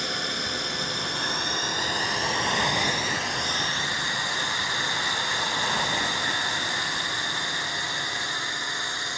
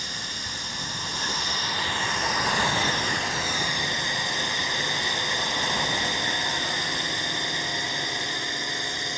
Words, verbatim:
(no speech)